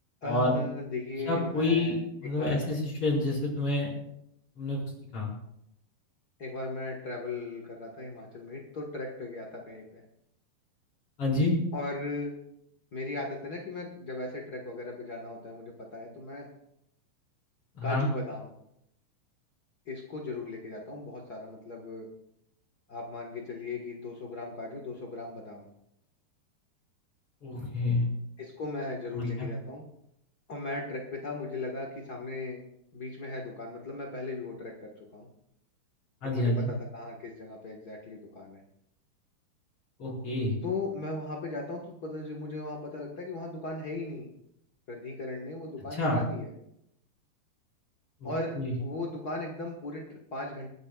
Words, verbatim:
अ, और क्या देखिए कोई मैं एक मतलब बार ऐसी सिचुएशन जिससे तुम्हें तुमने कुछ सीखा? एक बार मैं ट्रैवल कर रहा था हिमाचल में ही, तो ट्रैक पे गया था कहीं पे। हाँ जी, और मेरी आदत है ना कि मैं जब ऐसे ट्रैक वगैरह पे जाना होता है, मुझे पता है, तो मैं हाँ, काजू बादाम इसको ज़रूर लेके जाता हूँ बहुत सारा। मतलब आप मान के चलिए कि दो सौ ग्राम काजू, दो सौ ग्राम बादाम, ओके, इसको मैं ज़रूर लेके बढ़िया। जाता हूँ। और मैं ट्रैक पे था, मुझे लगा कि सामने बीच में है दुकान, मतलब मैं पहले भी वो ट्रैक कर चुका हूँ, हाँ तो जी, मुझे हाँ जी, पता था कहाँ किस जगह पे एग्ज़ैक्टली दुकान है। ओके, तो मैं वहाँ पे जाता हूँ, तो पता च मुझे वहाँ पता लगता है कि वहाँ दुकान है ही नहीं। प्राधिकरण ने वो दुकान अच्छा, हटा दी है। और ओके, वो दुकान एकदम पूरे ट्र पाँच घंटे